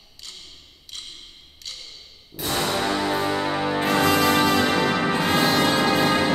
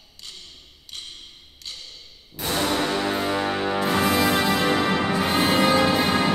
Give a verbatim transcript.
(no speech)